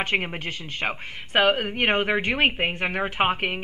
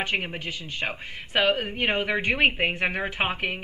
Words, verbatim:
watching a magician show. So, you know, they're doing things and they're talking